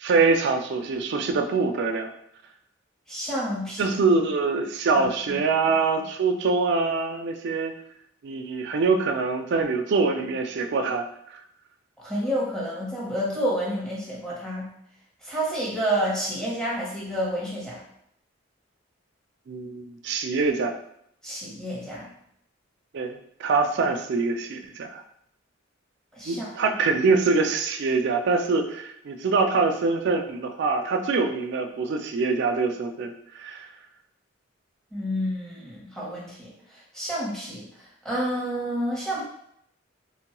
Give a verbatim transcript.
非常熟悉，熟悉的不得了。就橡皮是小学啊、初中啊那些，你很有可能在你的作文里面写过它。很有可能在我的作文里面写过他。他是一个企业家还是一个文学家？嗯，企业家，企业家。对，他算是一个企业家。嗯，他像肯定是个企业家，但是你知道他的身份的话，他最有名的不是企业家这个身份。嗯，好问题。橡皮，嗯，橡